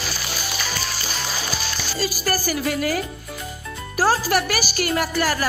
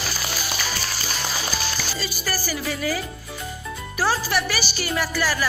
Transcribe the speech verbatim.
üç D sinifini dört ve beş qiymətlərlə